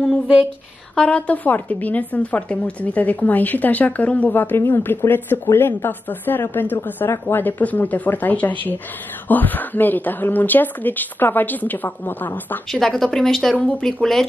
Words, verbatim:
unul vechi, arată foarte bine, sunt foarte mulțumită de cum a ieșit, așa că Rumbo va primi un pliculeț suculent astă seară, pentru că săracul a depus mult efort aici și of, merită, îl muncesc, deci sclavagism ce fac cu motanul ăsta. Și dacă tot primește Rumbo pliculeț,